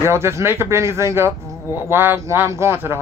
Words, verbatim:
You know, just make up anything up while, while I'm going to the